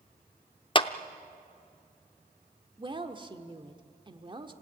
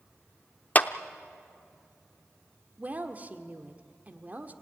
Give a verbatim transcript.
Well she knew it, and well